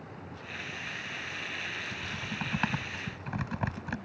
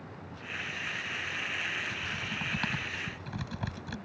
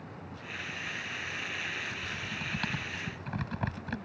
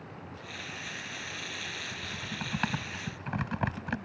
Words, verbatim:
(no speech)